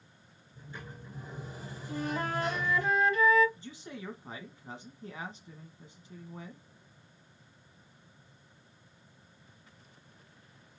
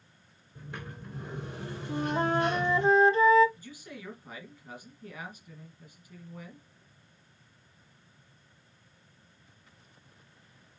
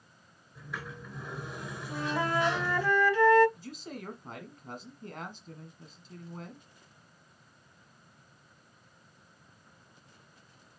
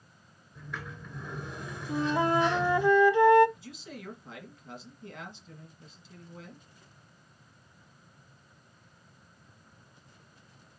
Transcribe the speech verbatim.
Did you say you're fighting cousin? He asked in his hesitating way.